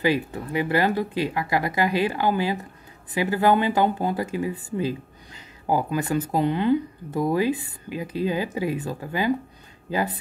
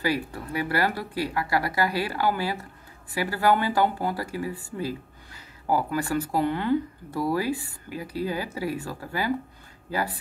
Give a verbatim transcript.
Feito. Lembrando que a cada carreira aumenta, sempre vai aumentar um ponto aqui nesse meio. Ó, começamos com um, dois, e aqui é três, ó, tá vendo? E assim.